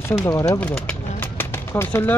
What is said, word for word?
Karsel de var ya burada. Karseller